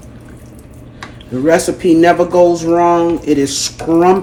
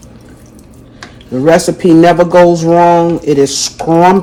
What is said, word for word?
The recipe never goes wrong. It is scrumptious.